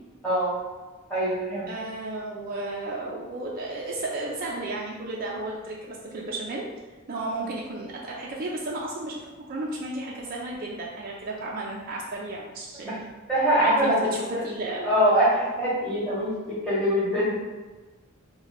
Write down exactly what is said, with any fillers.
آه، أيوه فهمت. آآ و ود س سهل يعني كل ده هو الترِك بس في البشاميل، إن هو ممكن يكون أتقل حاجة فيها، بس أنا أصلًا باشوف المكرونة بشاميل دي حاجة سهلة جدًا، حاجة كده بتتعمل على السريع مش باحسّها عارفة عادي الناس بتشوفها باحسّها تقيلة أوي. آه، أنا باحسّها تقيلة وأنتِ بتتكلّمي بجد.